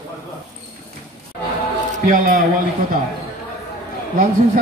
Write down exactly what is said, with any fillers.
Piala Wali Kota. Langsung